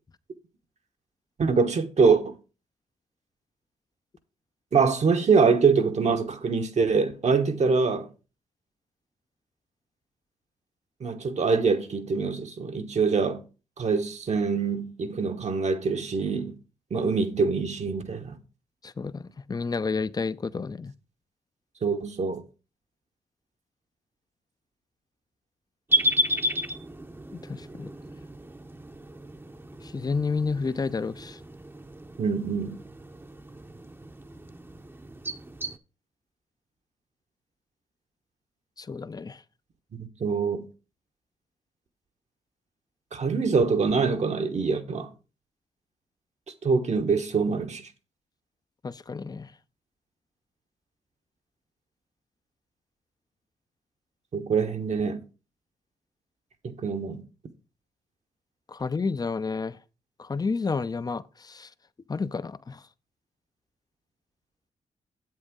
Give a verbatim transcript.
なんかちょっと、まあその日は空いてるってことをまず確認して、空いてたら、まあちょっとアイディア聞いてみようぜ。そう、一応じゃあ、海鮮行くの考えてるし、まあ海行ってもいいし、みたいな。そうだね。みんながやりたいことはね。そうそ確かに。自然にみんな触れたいだろうし。う。うんうん。そうだね。そう、軽井沢とかないのかな、いい山。陶器の別荘もあるし。確かにね。そこら辺でね、行くのも。軽井沢ね。軽井沢の山、あるかな。